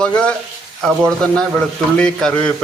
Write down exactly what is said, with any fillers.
മുളക് അതുപോലെ തന്നെ വെളുത്തുള്ളി, കറിവേപ്പില